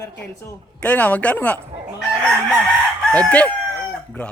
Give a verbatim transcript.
Per Kelso. Kaya nga, magkano nga? Mga ano, lima. five K?